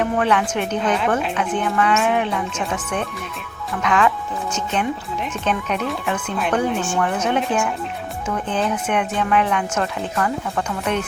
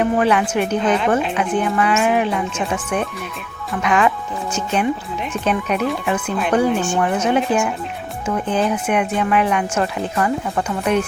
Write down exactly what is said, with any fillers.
মোৰ lunch ready হৈ গ'ল। আজি আমাৰ লাঞ্চত আছে ভাত, চিকেন চিকেন কাৰী আৰু চিম্পল নেমু আৰু জলকীয়া। তো এয়াই হৈছে আজি আমাৰ লাঞ্চৰ থালিখন। প্ৰথমতে